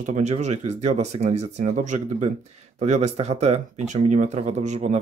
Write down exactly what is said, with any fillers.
to będzie wyżej. Tu jest dioda sygnalizacyjna. Dobrze, gdyby ta dioda jest T H T pięć milimetrów, dobrze, bo ona